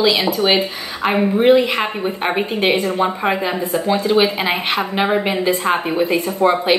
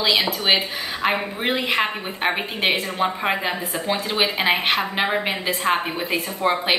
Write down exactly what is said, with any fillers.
really into it. I'm really happy with everything. There isn't one product that I'm disappointed with, and I have never been this happy with a Sephora Play